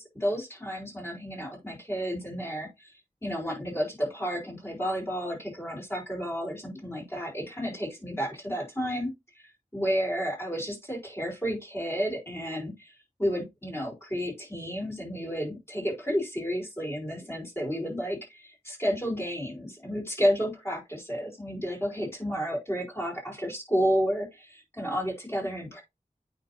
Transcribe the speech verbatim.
Those times when I'm hanging out with my kids and they're, you know, wanting to go to the park and play volleyball or kick around a soccer ball or something like that, it kinda takes me back to that time where I was just a carefree kid and we would, you know, create teams and we would take it pretty seriously in the sense that we would like schedule games and we'd schedule practices and we'd be like, okay, tomorrow at three o'clock after school, we're gonna all get together and